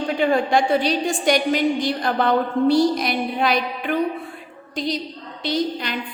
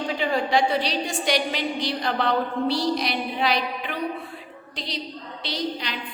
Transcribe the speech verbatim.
computer होता तो read the statement give about me and write true T T and